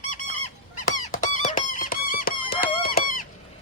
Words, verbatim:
(no speech)